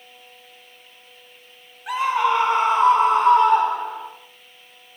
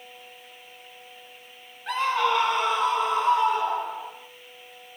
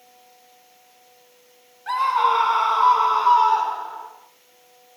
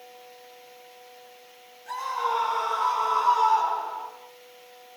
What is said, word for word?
(no speech)